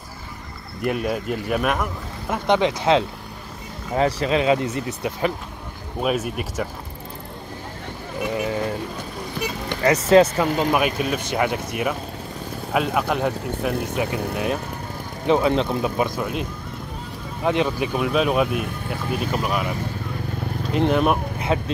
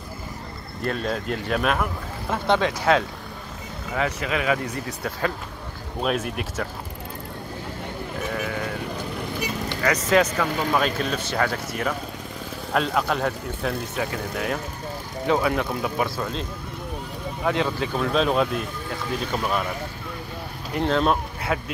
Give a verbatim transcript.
ديال ديال الجماعه راه بطبيعه الحال راه هادشي غير غادي يزيد يستفحل وغيزيد يكثر. أه عساس كنظن ما غيكلفش شي حاجه كثيره، على الاقل هذا الانسان اللي ساكن هنايا لو انكم دبرتوا عليه غادي يرد لكم البال وغادي يقضي لكم الغرض. انما حد